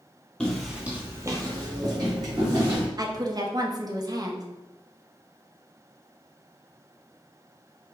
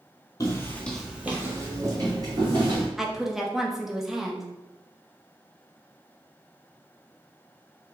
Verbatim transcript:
I put it at once into his hand.